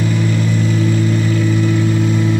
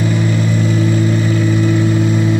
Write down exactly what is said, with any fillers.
(no speech)